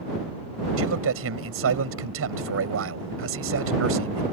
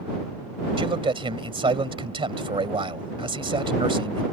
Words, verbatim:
She looked at him in silent contempt for a while, as he sat nursing